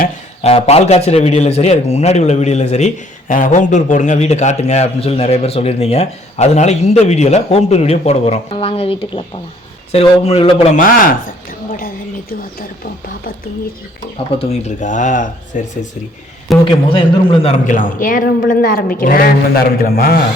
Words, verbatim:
பால் காய்ச்சிற வீடியோலையும் சரி, அதுக்கு முன்னாடி உள்ள வீடியோலையும் சரி ஹோம் டூர் போடுங்க, வீட்டை காட்டுங்க அப்படின்னு சொல்லி நிறைய பேர் சொல்லியிருந்தீங்க. அதனால இந்த வீடியோவில் ஹோம் டூர் வீடியோ போட போகிறோம். வாங்க வீட்டுக்குள்ளே போகலாம். சரி, ஹோம் டூர் உள்ள போகலாமா? சத்தம் போடாத, மெதுவாக தான் இருப்போம். பாப்பா தூங்கிட்டு இருக்கு. பாப்பா தூங்கிட்டு இருக்கா? சரி சரி சரி ஓகே. முதல் எந்த ரூம்லேருந்து ஆரம்பிக்கலாம்? என் ரூம்லேருந்து ஆரம்பிக்கலாம். ரூம்லேருந்து ஆரம்பிக்கலாமா?